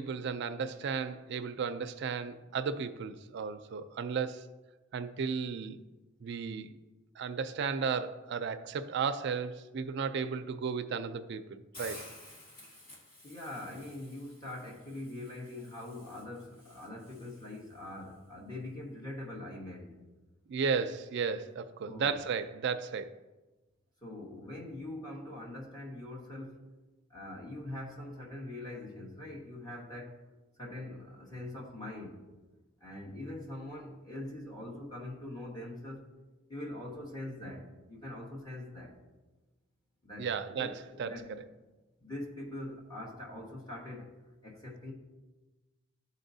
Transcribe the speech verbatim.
peoples and understand able to understand other peoples also, unless until we understand or, or accept ourselves, we could not able to go with another people, right? Yeah, I mean, you start actually realizing how others, other people's lives are. Uh, they became relatable. I meant. Yes, yes, of course, that's So, right, that's right. so when you come to understand yourself, uh, you have some certain realizations, right? You have that certain uh, sense of mind, and even someone else is also coming to know themselves. You will also sense that. You can also sense that that Yeah, this that's that's that correct. these people are sta- also started accepting